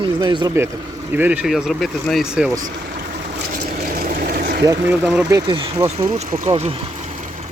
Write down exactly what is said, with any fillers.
з нею зробити. І вирішив я зробити з неї силос. Як ми його будемо робити власноруч, покажу